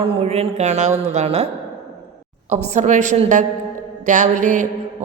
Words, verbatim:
മുഴുവൻ കാണാവുന്നതാണ്. Observation deck രാവിലെ